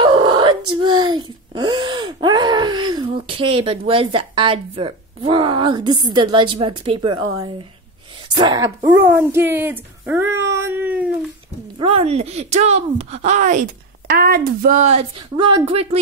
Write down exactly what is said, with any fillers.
SpongeBob. Okay, but where's the adverb? This is the lunchbox paper R. Slap! Run, kids! Run! Run! Jump! Hide! Adverbs! Run quickly!